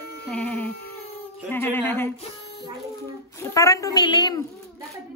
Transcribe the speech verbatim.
Parang tumilim.